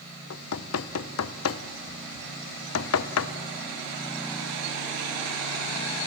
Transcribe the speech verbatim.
(no speech)